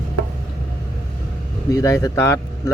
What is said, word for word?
มีไดสตาร์ท